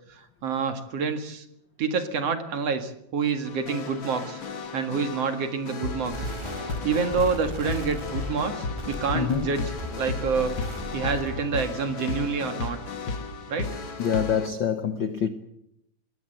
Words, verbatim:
Uh, students, teachers cannot analyze who is getting good marks and who is not getting the good marks. Even though the student gets good marks, we can't Mm-hmm. judge like uh, he has written the exam genuinely or not, right? Yeah, that's uh, completely